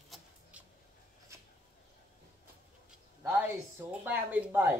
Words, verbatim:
Đây số ba mươi bảy.